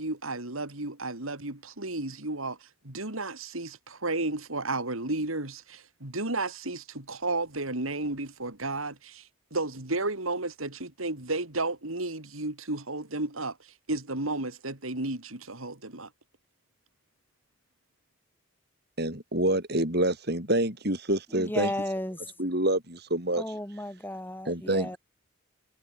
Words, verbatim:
you. I love you. I love you. Please, you all, do not cease praying for our leaders. Do not cease to call their name before God. Those very moments that you think they don't need you to hold them up is the moments that they need you to hold them up. And what a blessing. Thank you, sister. Thank you so much. Yes. We love you so much. Oh my God. And thank Yes.